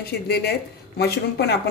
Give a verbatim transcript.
शिजलेले आहेत. मशरूम पण आपण